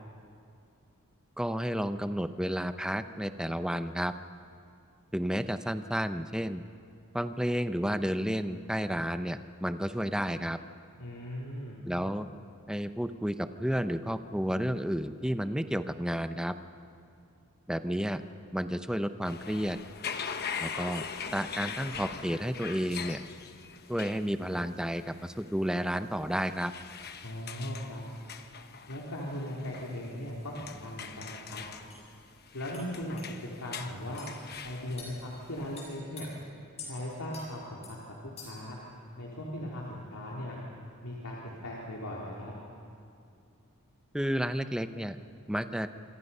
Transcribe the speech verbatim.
ก็ให้ลองกำหนดเวลาพักในแต่ละวันครับถึงแม้จะสั้นๆเช่นฟังเพลงหรือว่าเดินเล่นใกล้ร้านเนี่ยมันก็ช่วยได้ครับอืมแล้วให้พูดคุยกับเพื่อนหรือครอบครัวเรื่องอื่นที่มันไม่เกี่ยวกับงานครับแบบนี้มันจะช่วยลดความเครียดแล้วก็ตะการตั้งขอบเขตให้ตัวเองเนี่ยช่วยให้มีพลังใจกลับมาสู้ดูแลร้านต่อได้ครับ อ๋อครับแล้วการดูแลใจตัวเองเนี่ยก็สำคัญเหมือนกันนะครับแล้วคุณอยากจะติดตามหาว่าไอเดียนะครับที่ร้านเล็กๆเนี่ยใช้สร้างความสัมพันธ์กับลูกค้าในช่วงที่ราคาสินค้าเนี่ยมีการเปลี่ยนแปลงบ่อยๆนะครับคือร้านเล็กๆเนี่ยมักจะ